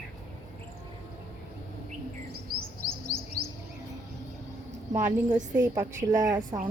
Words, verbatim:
morning వస్తే ఈ పక్షుల సౌండ్